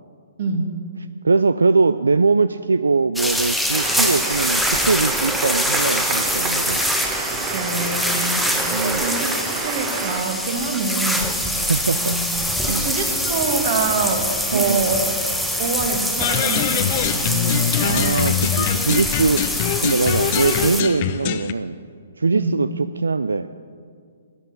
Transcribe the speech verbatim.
음. 그래서 그래도 내 몸을 지키고 뭐를 지키고 있으면 지켜줄 수 있다고 생각을 하거든요. 어, 그렇긴 하네. 주짓수가 더 보호하는 주짓수, 주짓수도 좋긴 한데